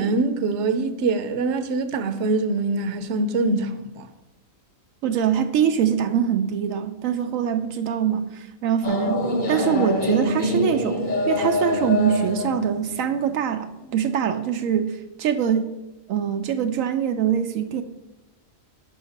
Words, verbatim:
严格一点，但他其实打分什么应该还算正常吧。不知道他第一学期打分很低的，但是后来不知道嘛，然后反正，但是我觉得他是那种，因为他算是我们学校的三个大佬，不是大佬，就是这个呃这个专业的类似于电。